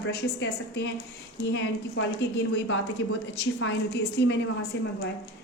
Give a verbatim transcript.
Brushes कह सकते हैं। ये हैं, इनकी क्वालिटी अगेन वही बात है कि बहुत अच्छी फ़ाइन होती है, इसलिए मैंने वहाँ से मंगवाए।